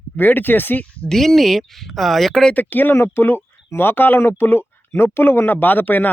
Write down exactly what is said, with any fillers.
వేడి చేసి దీన్ని ఎక్కడైతే కీళ్ళ నొప్పులు, మోకాల నొప్పులు నొప్పులు ఉన్న బాధపైన